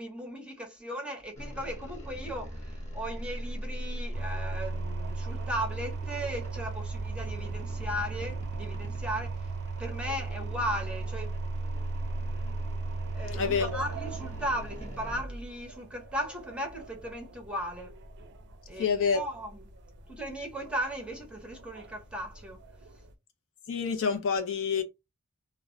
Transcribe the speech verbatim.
mummificazione, e quindi vabbè, comunque io ho i miei libri eh, sul tablet, c'è la possibilità di evidenziare, di evidenziare, per me è uguale, cioè eh, è impararli sul tablet, impararli sul cartaceo per me è perfettamente uguale. Sì, e è vero. Però, tutte le mie coetanee invece preferiscono il cartaceo. Sì, lì c'è un po' di